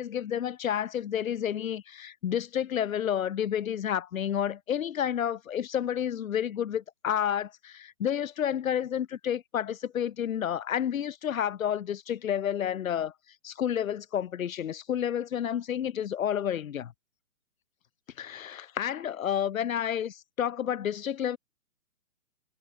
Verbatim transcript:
give them a chance if there is any district level or debate is happening, or any kind of, if somebody is very good with arts, they used to encourage them to take participate in, uh, and we used to have the all district level and uh, school levels competition. School levels, when I'm saying, it is all over India. And uh, when I s- talk about district level,